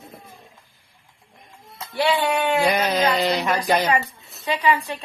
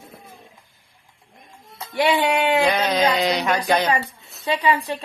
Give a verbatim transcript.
Yay! Yay! Hug kayo. Second, second.